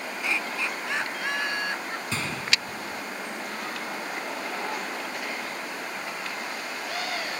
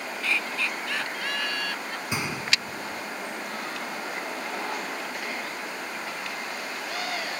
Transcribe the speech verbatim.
(no speech)